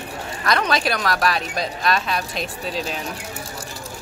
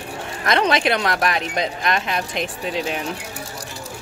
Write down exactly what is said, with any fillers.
I don't like it on my body, but I have tasted it in